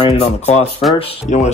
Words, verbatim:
Turn it on the cloth first. You don't want